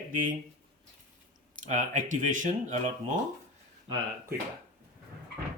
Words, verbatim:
the uh, activation a lot more uh, quicker.